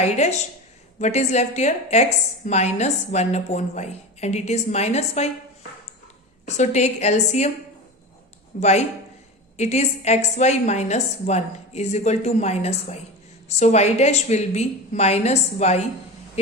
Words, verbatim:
I dash. What is left here? X minus one upon y, and it is minus y. So take L C M. Y, it is xy minus one is equal to minus y. So y dash will be minus y